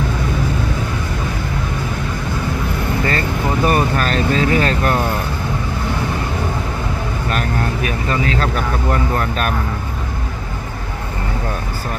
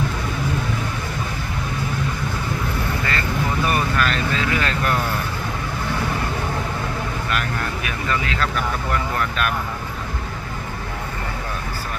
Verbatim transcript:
เทคโฟโต้ถ่ายไปเรื่อยก็รายงานเพียงเท่านี้ครับกับกระบวนด่วนดำ